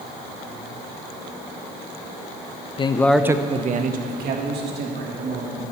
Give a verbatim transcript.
Then Lara took advantage of Cat Luce's temper.